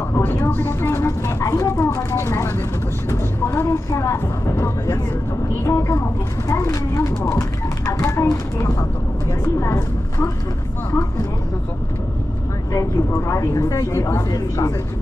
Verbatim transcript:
ご利用くださいましてありがとうございます。この列車は特急リレー貨物さんじゅうよん号博多行きです。次は鳥栖、鳥栖です。Thank you for riding with ジェイアールティーシー.